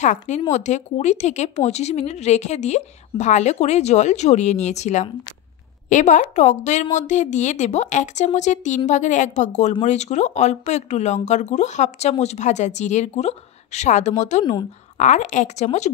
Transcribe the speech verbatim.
ছাঁকনির মধ্যে কুড়ি থেকে পঁচিশ মিনিট রেখে দিয়ে ভালো করে জল ঝরিয়ে নিয়েছিলাম। এবার টক দইয়ের মধ্যে দিয়ে দেব এক চামচের তিন ভাগের এক ভাগ গোলমরিচ গুঁড়ো, অল্প একটু লঙ্কার গুঁড়ো, হাফ চামচ ভাজা জিরের গুঁড়ো, স্বাদ মতো নুন আর এক চামচ